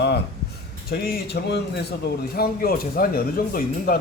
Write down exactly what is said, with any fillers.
저희 전문에서도 향교 재산이 어느 정도 있는가